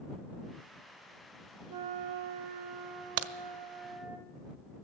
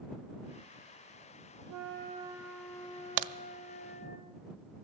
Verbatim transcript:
(no speech)